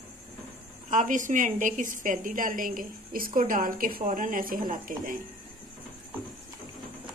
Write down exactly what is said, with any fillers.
अब इसमें अंडे की सफेदी डालेंगे। इसको डाल के फौरन ऐसे हिलाते जाएं।